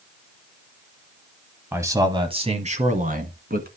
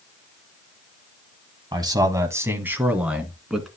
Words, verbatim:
I saw that same shoreline, but